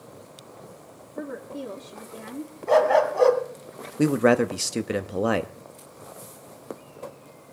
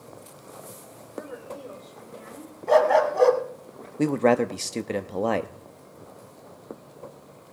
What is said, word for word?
Herbert feels she's dead. We would rather be stupid and polite.